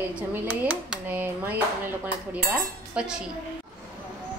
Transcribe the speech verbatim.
જમી લઈએ અને મળીએ તમને લોકોને થોડી વાર પછી।